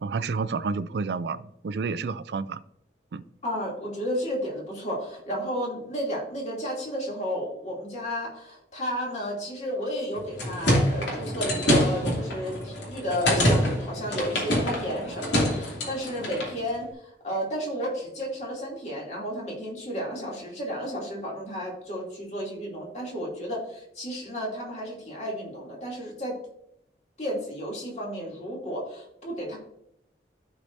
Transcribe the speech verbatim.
然后他至少早上就不会再玩，我觉得也是个好方法。嗯啊，我觉得这个点子不错。然后那两那个假期的时候，我们家他呢，其实我也有给他注册一个就是体育的项目，好像有一些攀岩什么的。但是每天呃，但是我只坚持了三天，然后他每天去两个小时，这两个小时保证他就去做一些运动。但是我觉得其实呢，他们还是挺爱运动的，但是在电子游戏方面，如果不给他